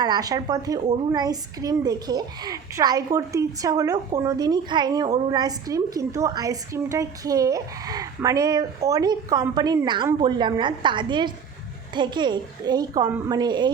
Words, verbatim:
আর আসার পথে অরুণ আইসক্রিম দেখে ট্রাই করতে ইচ্ছা হলো। কোনো দিনই খাইনি অরুণ আইসক্রিম, কিন্তু আইসক্রিমটা খেয়ে মানে অনেক কোম্পানির নাম বললাম না, তাদের থেকে এই কম মানে এই